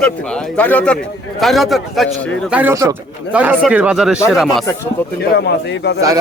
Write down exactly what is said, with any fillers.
আজকের বাজারের সেরা মাছ